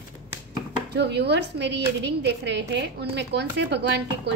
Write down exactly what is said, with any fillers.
जो व्यूअर्स मेरी ये रीडिंग देख रहे हैं उनमें कौन से भगवान की